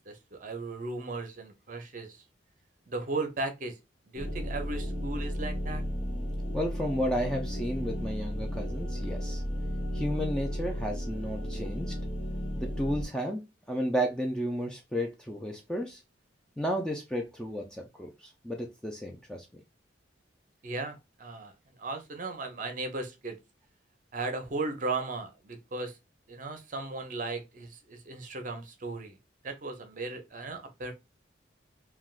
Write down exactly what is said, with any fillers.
That's true. I rumors and crushes, the whole package. Do you think every school is like that? Well, from what I have seen with my younger cousins, yes. Human nature has not changed. The tools have. I mean, back then rumors spread through whispers. Now they spread through WhatsApp groups. But it's the same, trust me. Yeah. Uh, and also, no, my, my neighbor's kids had a whole drama because you know someone liked his, his Instagram story. That was a mere, uh, a pet.